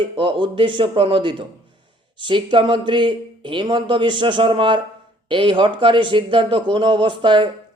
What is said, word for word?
উদ্দেশ্য প্রণোদিত। শিক্ষামন্ত্রী হিমন্ত বিশ্ব শর্মার এই হঠকারী সিদ্ধান্ত কোনো অবস্থায়